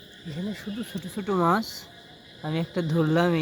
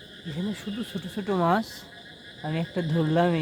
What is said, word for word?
এখানে শুধু ছোট ছোট মাছ আমি একটা ধরলাম।